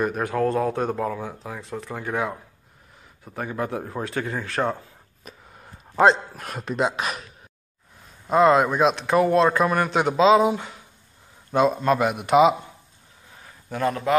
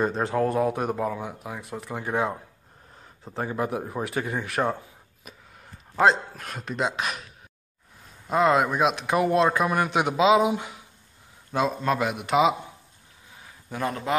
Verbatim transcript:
There's holes all through the bottom of that thing, so it's going to get out. So think about that before you stick it in your shop. Alright, I'll be back. Alright, we got the cold water coming in through the bottom. No, my bad, the top. Then on the bottom.